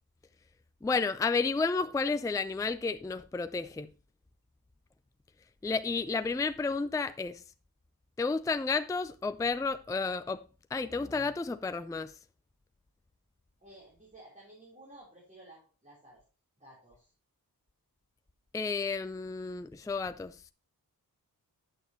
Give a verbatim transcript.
Bueno, averigüemos cuál es el animal que nos protege. La, y la primera pregunta es, ¿te gustan gatos o perros? Uh, o, ay, ¿te gustan gatos o perros más? Eh, dice, también ninguno, prefiero la- las aves. Gatos. Em, yo gatos.